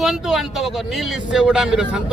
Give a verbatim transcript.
వంతు అంత ఒక నీళ్ళు ఇస్తే కూడా మీరు సంతోషం